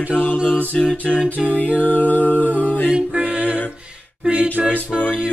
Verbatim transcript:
all those who turn to you in prayer. Rejoice, for you